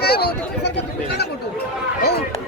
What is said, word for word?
photo